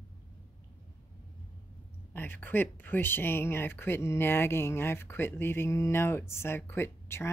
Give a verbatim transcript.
I've quit pushing, I've quit nagging, I've quit leaving notes, I've quit trying